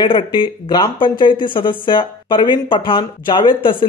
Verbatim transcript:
मेडरट्टी, ग्राम पंचायती सदस्य परवीन पठाण, जावेद तहसील